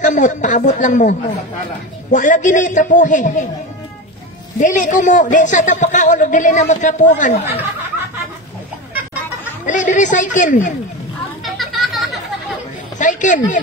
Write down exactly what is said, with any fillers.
kamot, paabot lang mo. Wala gini trapuhe. Dili ko mo, di sa tapakaon, dili na magtrapuhan. Dili, dili saikin. Saikin.